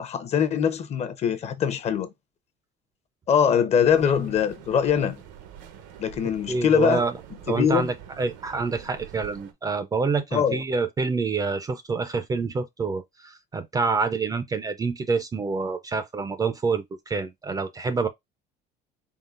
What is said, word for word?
ح- زانق نفسه في م- في في حته مش حلوه. اه ده ده بر- ده رايي انا، لكن اوكي، المشكله هو بقى انا هو انت الكبيره. عندك حق، عندك حق فعلا. أه بقول لك كان اه في فيلم آه، شفته، اخر فيلم شفته آه، بتاع عادل امام، كان قديم كده، اسمه آه، مش عارف، رمضان فوق البركان. آه، لو تحب